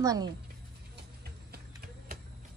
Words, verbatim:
জানি